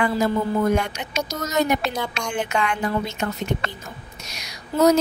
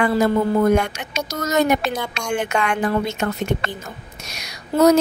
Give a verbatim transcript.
ang namumulat at patuloy na pinapahalagahan ng wikang Filipino. Ngunit